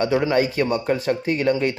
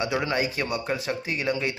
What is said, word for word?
அதனுடன் ஐக்கிய மக்கள் சக்தி, இலங்கை